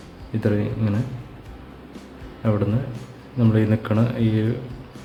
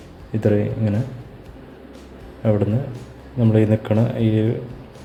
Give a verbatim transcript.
ഇത്രയും ഇങ്ങനെ അവിടുന്ന് നമ്മൾ ഈ നിൽക്കണ ഈ